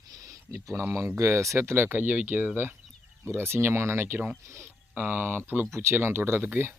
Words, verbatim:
இப்போ நம்ம இங்கே சேத்துல கையை வைக்கிறத ஒரு அசிங்கமாக நினைக்கிறோம். புழு பூச்சியெல்லாம் தொடுறதுக்கு